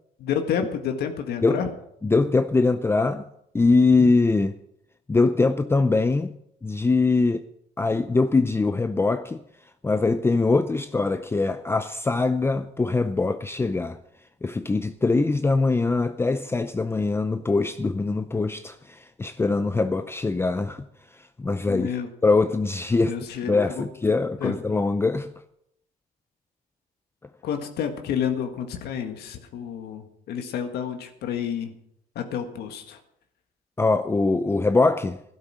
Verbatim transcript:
Deu tempo? Deu tempo de Deu, entrar? deu tempo dele entrar e deu tempo também de, aí, de eu pedir o reboque, mas aí tem outra história, que é a saga pro reboque chegar. Eu fiquei de três da manhã até as sete da manhã no posto, dormindo no posto, esperando o reboque chegar. Mas aí, Meu para outro dia, essa Deus, Sheila. conversa aqui é coisa longa. Quanto tempo que ele andou? Quantos kms? O... Ele saiu da onde para ir até o posto? Ó, o, o reboque?